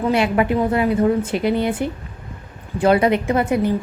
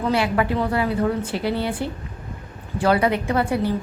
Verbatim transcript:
এরকম এক বাটি মতন আমি ধরুন ছেঁকে নিয়েছি। জলটা দেখতে পাচ্ছেন নিম